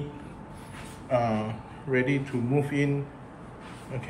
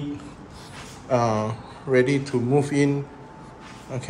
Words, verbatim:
uh, ready to move in. Okay.